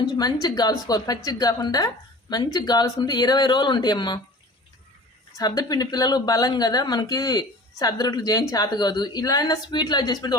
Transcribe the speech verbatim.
కొంచెం మంచిగా కాల్చుకోవాలి, పచ్చిగా కాకుండా మంచిగా కాల్చుకుంటే ఇరవై రోజులు ఉంటాయి అమ్మ. సద్దపిండి పిల్లలు బలం కదా, మనకి సద్ద రొట్టెలు చేయని చేత కాదు. ఇలా అయినా స్వీట్లా చేసి పెడితే